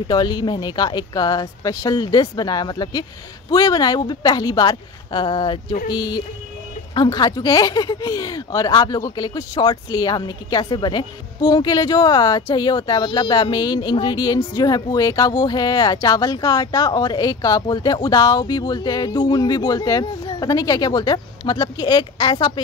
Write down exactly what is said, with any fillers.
भटोली महीने का एक स्पेशल डिश बनाया, मतलब कि पूरे बनाए, वो भी पहली बार, जो कि हम खा चुके हैं और आप लोगों के लिए कुछ शॉर्ट्स लिए हमने कि कैसे बने। पुओं के लिए जो चाहिए होता है, मतलब मेन इंग्रेडिएंट्स जो है पुए का, वो है चावल का आटा और एक बोलते हैं उदाव भी बोलते हैं, दून भी बोलते हैं, पता नहीं क्या क्या बोलते हैं, मतलब कि एक ऐसा